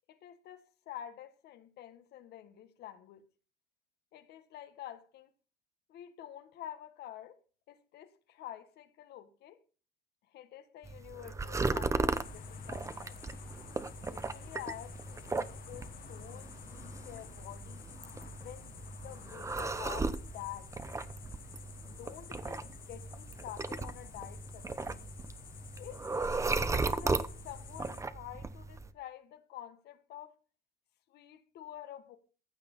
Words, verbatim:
It is the saddest sentence in the English language. It is like asking, we don't have a car. Is this tricycle okay? It is the universal language of disappointment. We ask people don't leave their bodies footprints the way ours dad did. Don't even get me started on a diet culture. If even someone tried to describe the concept of sweet to a robot,